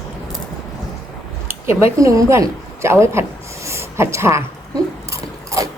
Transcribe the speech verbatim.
เก็บไว้คนหนึ่งเพื่อนจะเอาไว้ผัดผัดฉ่า